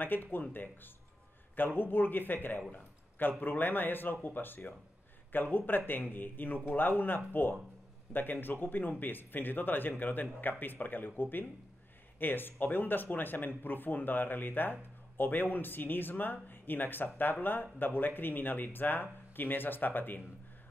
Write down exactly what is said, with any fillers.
En aquest context, que algú vulgui fer creure que el problema és l'ocupació, que algú pretengui inocular una por de que ens ocupin un pis, fins i tot a la gent que no té cap pis perquè li ocupin, és o bé un desconeixement profund de la realitat o bé un cinisme inacceptable de voler criminalitzar qui més està patint.